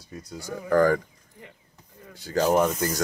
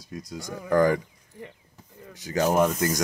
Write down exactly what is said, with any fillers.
Pizzas. All right. She got a lot of things.